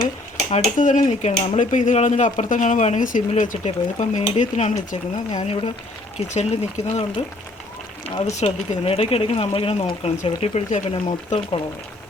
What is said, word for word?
അടുത്ത് തന്നെ നിൽക്കണം. നമ്മളിപ്പോൾ ഇത് കളഞ്ഞിട്ട് അപ്പുറത്തെങ്ങാനും വേണമെങ്കിൽ സിമ്മിൽ വെച്ചിട്ടേ പോയി. ഇതിപ്പോൾ മീഡിയത്തിലാണ് വെച്ചേക്കുന്നത്. ഞാനിവിടെ കിച്ചണിൽ നിൽക്കുന്നതുകൊണ്ട് അത് ശ്രദ്ധിക്കുന്നുണ്ട്. ഇടയ്ക്കിടയ്ക്ക് നമ്മളിങ്ങനെ നോക്കണം. ചവിട്ടി പിടിച്ചാൽ പിന്നെ മൊത്തം കുളമാണ്.